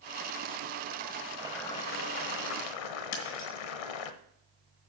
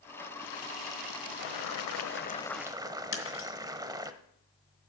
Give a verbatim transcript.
(no speech)